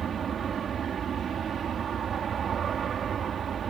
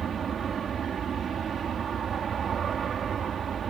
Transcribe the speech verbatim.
(no speech)